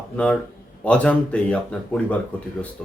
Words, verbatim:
আপনার অজান্তেই আপনার পরিবার ক্ষতিগ্রস্ত